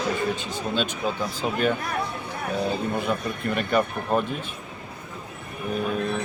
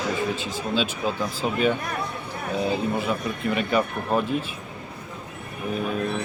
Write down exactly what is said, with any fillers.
Świeci słoneczko tam sobie i można w krótkim rękawku chodzić.